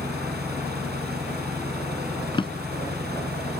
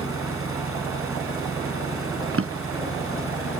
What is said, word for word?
(no speech)